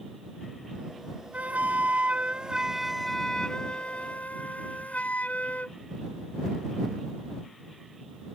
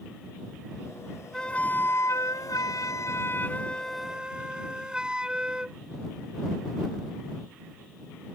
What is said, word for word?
(no speech)